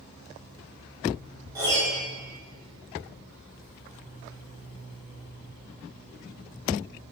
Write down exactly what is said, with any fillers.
(no speech)